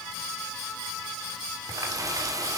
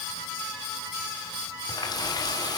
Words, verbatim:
(no speech)